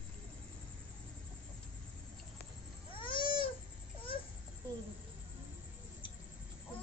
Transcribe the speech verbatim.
Mm.